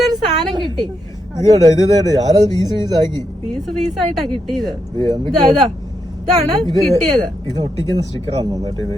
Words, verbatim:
ഒരു സാധനം കിട്ടി. പീസ് പീസ് ആയിട്ടാ കിട്ടിയത്. ഇതാണ് കിട്ടിയത്. ഇത് ഒട്ടിക്കുന്ന സ്റ്റിക്കറാണോ?